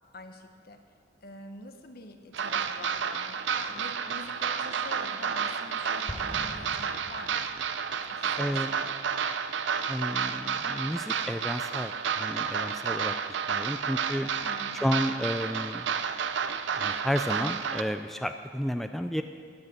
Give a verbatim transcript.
Aynı şekilde. Ee, nasıl bir etkinlik var? Eee, emm, müzik evrensel, yani evrensel olarak düşünüyorum çünkü Hı hı. şu an, emm, yani her zaman, eee, bir şarkı dinlemeden bir